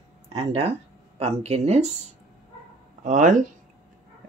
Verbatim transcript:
and a pumpkin is all